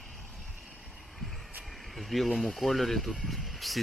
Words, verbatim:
В білому кольорі тут всі